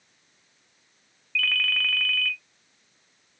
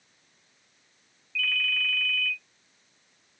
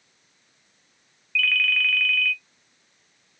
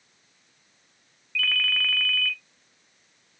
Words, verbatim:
(no speech)